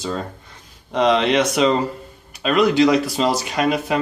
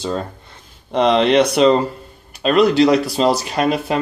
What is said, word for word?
Sorry. Uh, yeah, so I really do like the smell. It's kind of feminine.